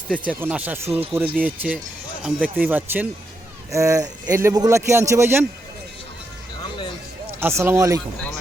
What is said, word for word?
এখন আসা শুরু করে দিয়েছে, আমি দেখতেই পাচ্ছেন। এই লেবুগুলা কে আনছে ভাইজান? আসসালামু আলাইকুম।